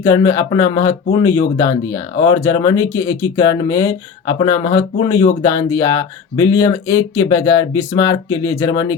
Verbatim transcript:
एकीकरण में अपना महत्वपूर्ण योगदान दिया और जर्मनी के एकीकरण में अपना महत्वपूर्ण योगदान दिया। विलियम एक के बगैर बिस्मार्क के लिए जर्मनी